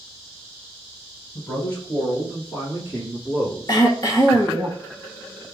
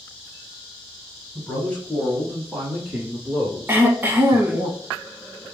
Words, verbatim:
The brothers quarreled and finally came to blows.